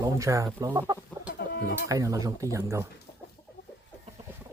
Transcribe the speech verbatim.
lon trà ló lọt cái nào là rong tí dặn rồi